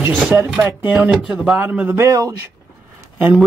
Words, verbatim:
Just set it back down into the bottom of the bilge, and we